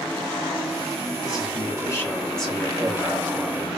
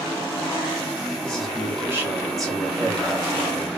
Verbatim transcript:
This is beautiful show. It's in your head.